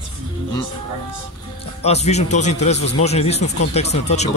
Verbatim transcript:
Аз виждам този интерес възможно единствено в контекста на това, че